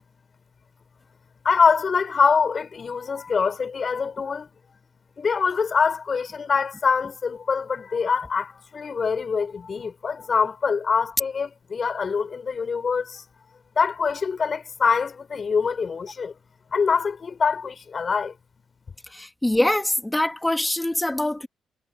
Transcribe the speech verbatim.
I also like how it uses curiosity as a tool. They always ask questions that sound simple, but they are actually very, very deep. For example, asking if we are alone in the universe. That question connects science with the human emotion, and NASA keep that question alive. Yes, that questions about